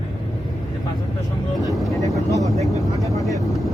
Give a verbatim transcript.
পাঁচ হাজার সংগ্রহ দেখবেন ফাঁকে ফাঁকে